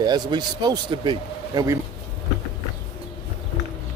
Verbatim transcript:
as we supposed to be, and we